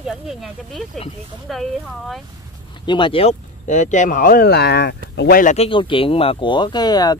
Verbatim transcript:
dẫn về nhà cho biết thì chị cũng đi thôi. Nhưng mà chị Út cho em hỏi là quay lại cái câu chuyện mà của cái